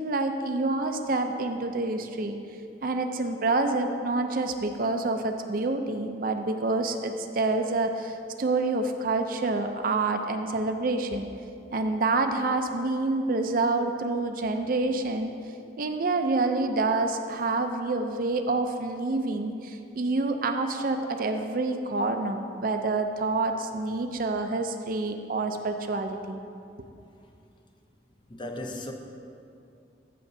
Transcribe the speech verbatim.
like you are stepped into the history, and it's impressive not just because of its beauty but because it tells a story of culture, art, and celebration, and that has been preserved through generation. India really does have a way of leaving you abstract at every corner, whether thoughts, nature, history, or spirituality. That is so